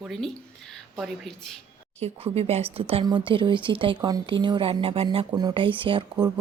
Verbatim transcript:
করে নিই, পরে ফিরছি। খুবই ব্যস্ততার মধ্যে রয়েছি, তাই কন্টিনিউ রান্নাবান্না কোনোটাই শেয়ার করব